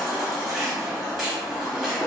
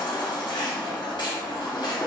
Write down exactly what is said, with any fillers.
(no speech)